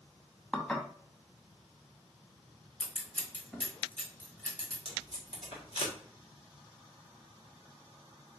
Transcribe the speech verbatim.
(no speech)